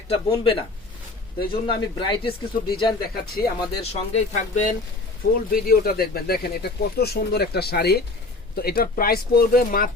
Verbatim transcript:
একটা বলবে না। তো এই জন্য আমি ব্রাইটিস কিছু ডিজাইন দেখাচ্ছি, আমাদের সঙ্গেই থাকবেন, ফুল ভিডিওটা দেখবেন। দেখেন এটা কত সুন্দর একটা শাড়ি। তো এটার প্রাইস পড়বে মাত্র